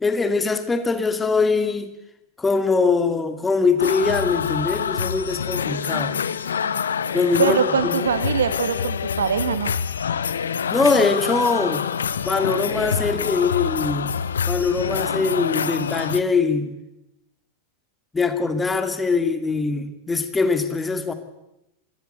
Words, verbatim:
En, en ese aspecto yo soy como, como muy trivial, ¿me entendés? Yo soy muy descomplicado. Lo mismo, Pero con tu familia, pero con tu pareja, ¿no? no, de hecho, valoro más el, el- el- valoro más el detalle de, de acordarse, de, de, de que me exprese su amor.